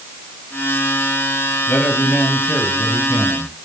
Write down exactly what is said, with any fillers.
Let every man carry what he can.